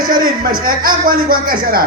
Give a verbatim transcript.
Mas eh, ang kuha ni Kuan Kasyaran.